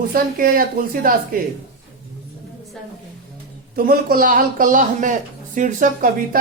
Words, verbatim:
हुसैन के या तुलसीदास के? तुमुल कोलाहल कलह में शीर्षक कविता